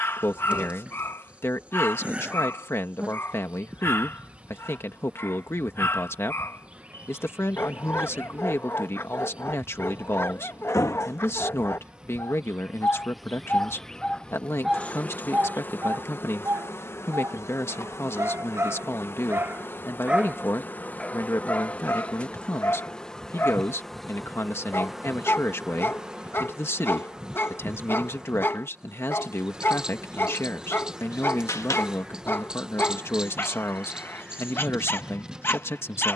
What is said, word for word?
quoth the Baron, there is a tried friend of our family who, I think and hope you will agree with me, Podsnap, is the friend on whom this agreeable duty almost naturally devolves. And this snort, being regular in its reproductions, at length comes to be expected by the company, who make embarrassing pauses when it is falling due, and by waiting for it, render it more emphatic when it comes. He goes, in a condescending, amateurish way, into the city, attends meetings of directors, and has to do with traffic and sheriffs. By no means a loving look upon the partner of his joys and sorrows, and he mutters something, but checks himself.